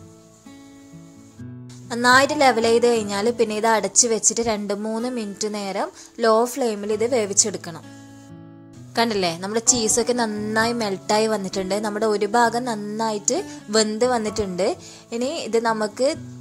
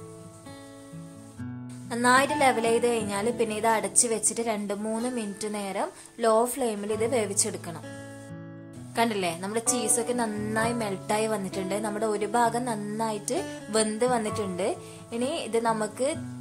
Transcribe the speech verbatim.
നന്നായിട്ട് ലെവൽ ചെയ്ത് കഴിഞ്ഞാൽ പിന്നെ ഇത് അടച്ചു വെച്ചിട്ട് രണ്ട് മൂന്ന് മിനിറ്റ് നേരം ലോ ഫ്ലെയിമിൽ ഇത് വേവിച്ചെടുക്കണം. കണ്ടില്ലേ, നമ്മുടെ ചീസൊക്കെ നന്നായി മെൽട്ടായി വന്നിട്ടുണ്ട്. നമ്മുടെ ഒരു ഭാഗം നന്നായിട്ട് വെന്ത് വന്നിട്ടുണ്ട്. ഇനി ഇത് നമുക്ക്